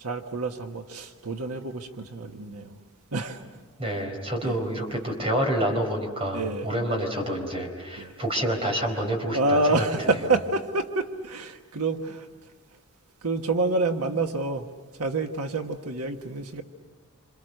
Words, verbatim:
잘 골라서 한번 도전해보고 싶은 생각이 있네요. 네, 저도 이렇게 또 대화를 나눠보니까 네. 오랜만에 저도 이제 복싱을 다시 한번 해보고 싶다는 아. 생각이 드네요. 그럼, 그럼 조만간에 만나서 자세히 다시 한번 또 이야기 듣는 시간